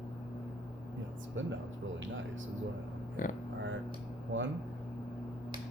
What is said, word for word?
Yeah, the spin down is really nice. Is what I, yeah. All right. One,